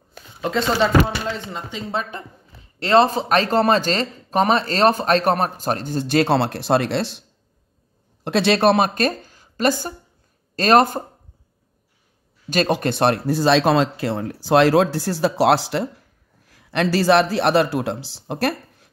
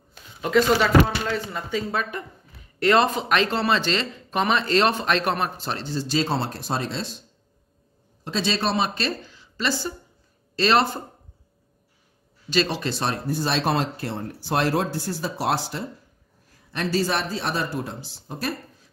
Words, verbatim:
Okay, so that formula is nothing but a of I comma j comma a of I comma sorry this is j comma k, sorry guys. Okay, j comma k plus a of j, okay sorry this is I comma k only, so I wrote this is the cost and these are the other two terms. Okay,